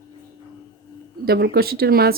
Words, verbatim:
double ক্রোশেটের মাঝ